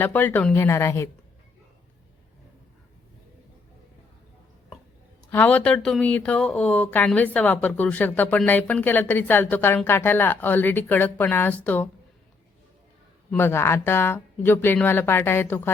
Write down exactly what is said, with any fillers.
पलटवून घेणार आहेत. हवं तर तुम्ही इथं कॅनव्हेसचा वापर करू शकता, पण नाही पण केला तरी चालतो, कारण काठाला ऑलरेडी कडकपणा असतो. बघा आता जो प्लेनवाला पार्ट आहे तो